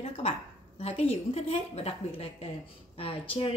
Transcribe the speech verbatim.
đó các bạn, thấy cái gì cũng thích hết, và đặc biệt là uh, cherry